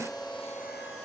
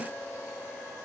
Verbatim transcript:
(no speech)